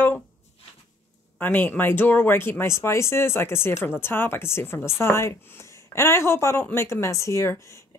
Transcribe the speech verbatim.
I mean, my door where I keep my spices. I can see it from the top. I can see it from the side. And I hope I don't make a mess here.